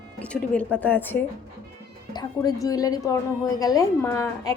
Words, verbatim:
কিছুটি বেলপাতা আছে। ঠাকুরের জুয়েলারি পরানো হয়ে গেলে মা এক